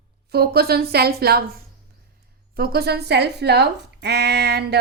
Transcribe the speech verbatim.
Focus on self-love. Focus on self-love and